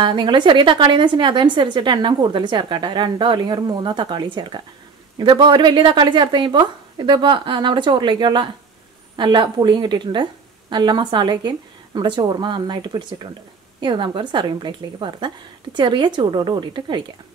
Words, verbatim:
നിങ്ങൾ ചെറിയ തക്കാളി എന്ന് വെച്ചിട്ടുണ്ടെങ്കിൽ അതനുസരിച്ചിട്ട് എണ്ണം കൂടുതൽ ചേർക്കാം. രണ്ടോ അല്ലെങ്കിൽ ഒരു മൂന്നോ തക്കാളി ചേർക്കാം. ഇതിപ്പോൾ ഒരു വലിയ തക്കാളി ചേർത്ത് കഴിഞ്ഞപ്പോൾ ഇതിപ്പോൾ നമ്മുടെ ചോറിലേക്കുള്ള നല്ല പുളിയും കിട്ടിയിട്ടുണ്ട്, നല്ല മസാലയൊക്കെയും നമ്മുടെ ചോറുമ നന്നായിട്ട് പിടിച്ചിട്ടുണ്ട്. ഇത് നമുക്കൊരു സർവിങ് പ്ലേറ്റിലേക്ക് പകർത്താം. ചെറിയ ചൂടോട് കൂടിയിട്ട് കഴിക്കാം.